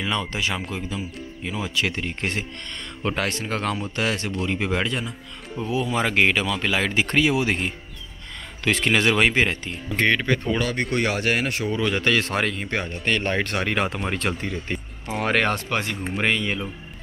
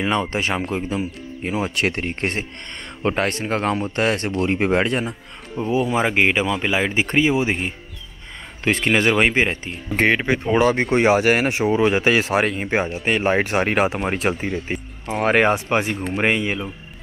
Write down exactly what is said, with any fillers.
खेलना होता है शाम को एकदम यू नो अच्छे तरीके से। और टाइसन का काम होता है ऐसे बोरी पे बैठ जाना, और वो हमारा गेट है, वहाँ पे लाइट दिख रही है वो देखिए, तो इसकी नज़र वहीं पे रहती है। गेट पे थोड़ा भी कोई आ जाए ना शोर हो जाता है, ये सारे यहीं पे आ जाते हैं। ये लाइट सारी रात हमारी चलती रहती है, हमारे आसपास ही घूम रहे हैं ये लोग।